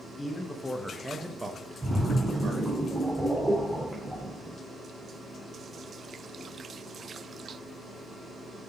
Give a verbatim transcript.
even before her head had bumped.